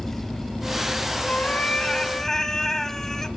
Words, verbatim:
(no speech)